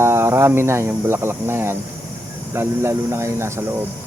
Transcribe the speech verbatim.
Uh, rami na yung bulaklak na yan, lalo lalo na ngayon nasa loob.